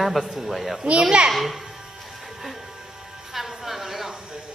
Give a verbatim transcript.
หน้าบัดสวยอ่ะยิ้มแหละ